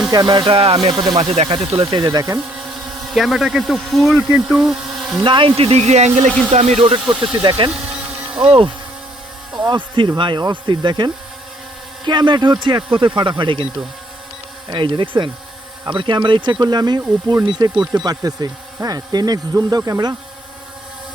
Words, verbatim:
ক্যামেরাটা আমি আপনাদের মাঝে দেখাতে চলেছি। যে দেখেন ক্যামেরাটা কিন্তু ফুল কিন্তু নাইনটি ডিগ্রি অ্যাঙ্গেলে কিন্তু আমি রোটেট করতেছি। দেখেন ও অস্থির ভাই, অস্থির। দেখেন ক্যামেরাটা হচ্ছে এক কথায় ফাটাফাটি কিন্তু, এই যে দেখছেন। আবার ক্যামেরা ইচ্ছা করলে আমি উপর নিচে করতে পারতেছি। হ্যাঁ, টেন এক্স জুম দাও ক্যামেরা।